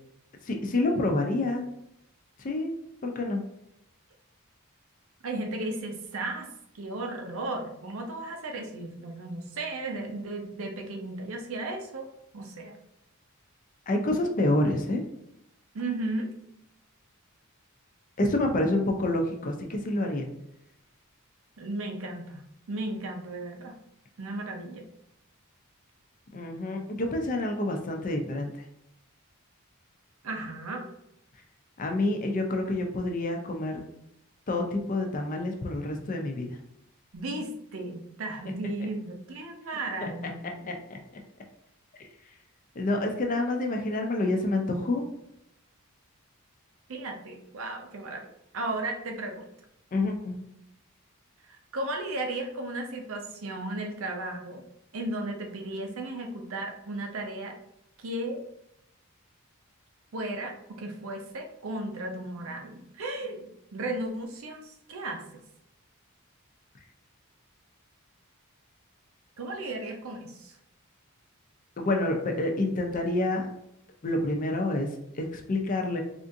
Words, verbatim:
Sí, sí lo probaría. Sí, ¿por qué no? Hay gente que dice, ¡zas! ¡Qué horror! ¿Cómo tú vas a hacer eso? Y yo, bueno, no sé, de, de, de pequeñita yo hacía eso. O sea, Hay cosas peores, ¿eh? ujú. Esto me parece un poco lógico, así que sí lo haría. Me encanta, me encanta, de verdad. Una maravilla. Ujú. Yo pensé en algo bastante diferente. Ajá. A mí, eh, yo creo que yo podría comer todo tipo de tamales por el resto de mi vida. ¿Viste? Estás viendo. ¡Qué maravilla! No, es que nada más de imaginármelo ya se me antojó. Fíjate, wow, qué maravilla. Ahora te pregunto, Ujú. ¿cómo lidiarías con una situación en el trabajo en donde te pidiesen ejecutar una tarea que fuera o que fuese contra tu moral? ¿Renuncias? ¿Qué haces? ¿Cómo lidiarías con eso? Bueno, eh, intentaría, lo primero es explicarle